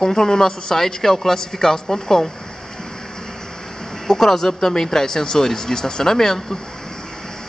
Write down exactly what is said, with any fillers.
encontram no nosso site, que é o classificarros ponto com. O CrossUp também traz sensores de estacionamento,